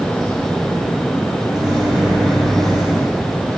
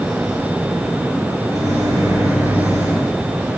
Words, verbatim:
(no speech)